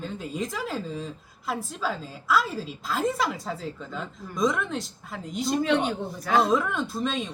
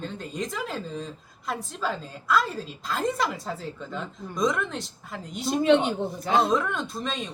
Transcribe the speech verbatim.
되는데 예전에는 한 집안에 아이들이 반 이상을 차지했거든. 음, 음. 어른은 한 이십 명이고, 그죠? 어, 어른은 두 명이고